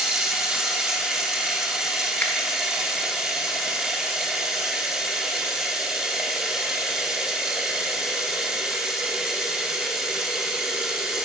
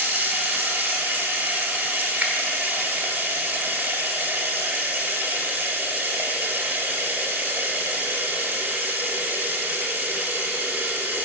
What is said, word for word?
(no speech)